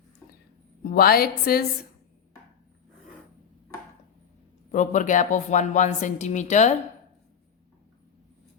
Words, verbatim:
y-axis, proper gap of one one centimeter.